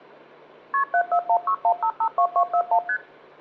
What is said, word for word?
(no speech)